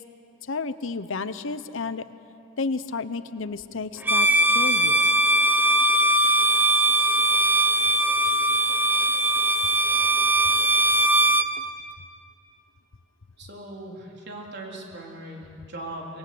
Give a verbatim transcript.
clarity vanishes, and then you start making the mistakes that kill you. So shelter's primary job